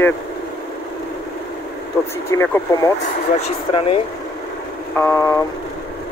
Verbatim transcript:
To cítím jako pomoc z vaší strany a